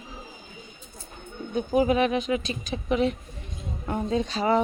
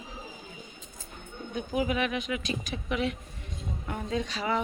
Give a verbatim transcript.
দুপুরবেলাটা আসলে ঠিকঠাক করে আমাদের খাওয়া